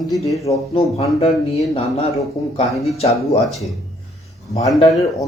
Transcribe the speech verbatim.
মন্দিরে রত্ন ভাণ্ডার নিয়ে নানা রকম কাহিনী চালু আছে। ভাণ্ডারের